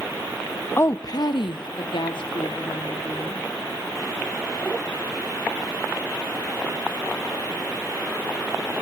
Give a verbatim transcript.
Oh, Patty! The gas grid reminded.